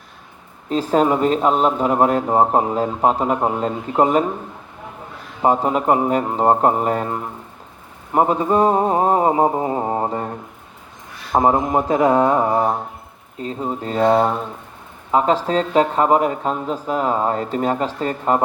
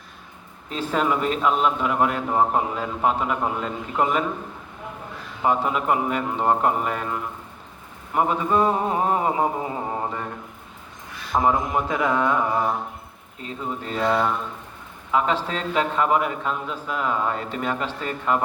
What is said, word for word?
ঈসা নবী আল্লাহর দরবারে দোয়া করলেন, প্রার্থনা করলেন। কি করলেন? প্রার্থনা করলেন, দোয়া করলেন। মাবুদ গো মাবুদ, আমার উম্মতেরা ইহুদিরা আকাশ থেকে একটা খাবারের খাঞ্জা চায়, তুমি আকাশ থেকে খাবার